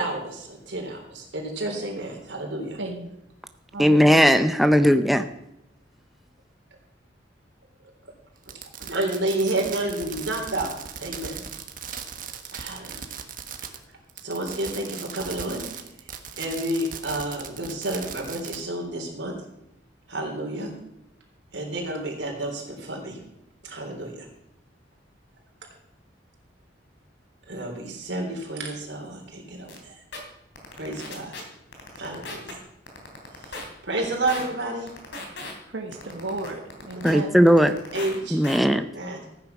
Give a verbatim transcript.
hours, ten hours. And the church say, amen. Hallelujah. Amen. Amen. Hallelujah. Now you lay your head down, you knocked out. Amen. So once again, thank you for coming on. And we are uh, going to celebrate my birthday soon this month. Hallelujah. And they're going to make that announcement for me. Hallelujah. And I'll be seventy-four years old. I can't get over that. Praise God. Hallelujah. Praise the Lord, everybody. Praise the Lord. Praise the Lord. Amen.